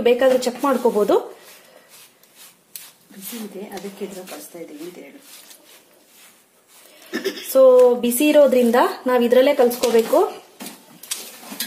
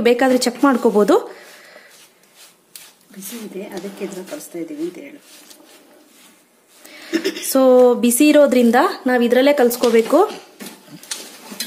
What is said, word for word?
ಬೇಕಾದ್ರೆ ಚೆಕ್ ಮಾಡ್ಕೋಬಹುದು. ಬಿಸಿ ಇದೆ ಅದಕ್ಕೆ ಇದನ್ನ ಕಳಿಸ್ತಾ ಇದೀವಿ ಅಂತ ಹೇಳಿ. ಸೊ ಬಿಸಿ ಇರೋದ್ರಿಂದ ನಾವ್ ಇದ್ರಲ್ಲೇ ಕಲ್ಸ್ಕೋಬೇಕು.